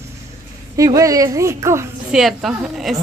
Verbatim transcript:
Y huele rico, cierto. Es